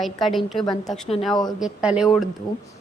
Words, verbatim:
white card entry ಬಂದ ತಕ್ಷಣ ಅವ್ರಿಗೆ ತಲೆ ಹೊಡೆದು